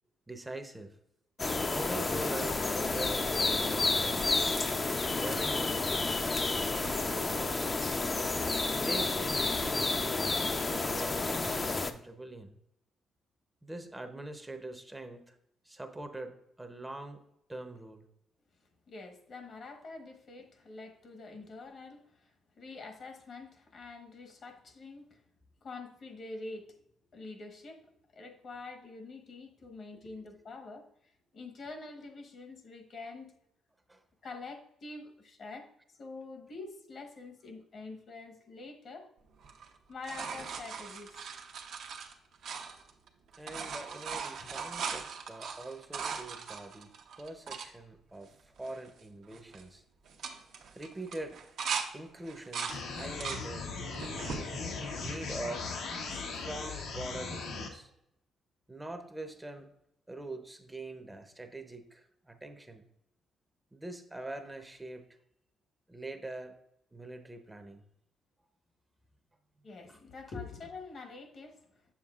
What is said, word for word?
Decisive. Moving forward, let's talk about revenue optimization. Today's industry is experiencing rebellion. This administrative strength supported a long term rule. Yes, the Maratha defeat led to the internal reassessment and restructuring. Confederate leadership required unity to maintain the power. Internal divisions weakened collective strength. So these lessons in- influenced later Maratha strategies. And uh, you know, the context uh, also shaped uh, the perception of foreign invasions. Repeated incursions highlighted the need of strong border defense. Northwestern routes gained uh, strategic attention. This awareness shaped later military planning. Yes, the cultural narratives